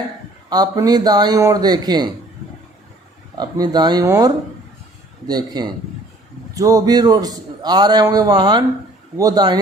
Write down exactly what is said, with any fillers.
अपनी दाईं ओर देखें, अपनी दाईं ओर देखें। जो भी रोड आ रहे होंगे वाहन वो दाहिनी